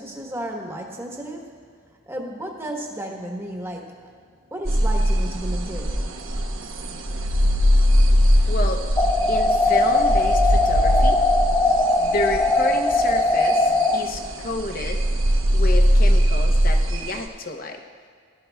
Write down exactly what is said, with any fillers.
Sensors are light sensitive. Uh, what does that even mean? Like, what is lighting into the material? Well, in film-based photography, the recording surface is coated with chemicals that react to light.